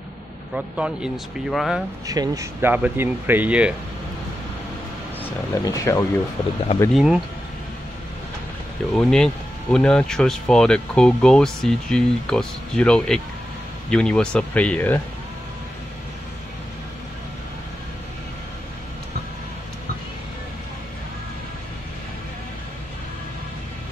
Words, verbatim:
Proton Inspira change Darbetin player. So let me show you for the Darbetin. The owner, owner chose for the Kogo C G Ghost zero eight universal player.